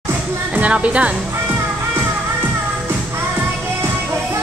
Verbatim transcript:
and then I'll be done.